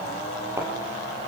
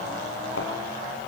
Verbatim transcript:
(no speech)